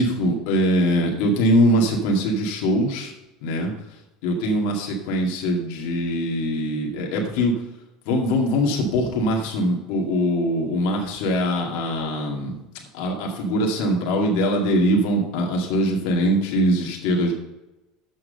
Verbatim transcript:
É, eu tenho uma sequência de shows, né? Eu tenho uma sequência de... É, é porque, vamos, vamos, vamos supor que o Márcio, o, o, o Márcio é a, a, a figura central e dela derivam as suas diferentes esteiras